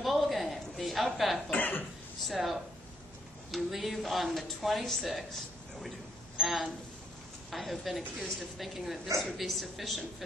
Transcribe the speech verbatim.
bowl game, the Outback Bowl. So you leave on the twenty-sixth. Yeah, we do. And I have been accused of thinking that this would be sufficient for